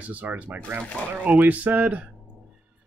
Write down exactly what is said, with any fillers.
This art, as my grandfather always said.